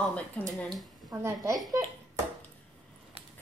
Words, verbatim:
Almond coming in. I'm gonna taste it.